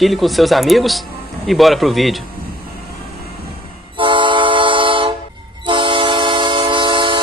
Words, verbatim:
compartilhe com seus amigos e bora pro vídeo.